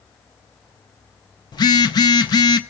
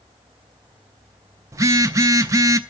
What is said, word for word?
(no speech)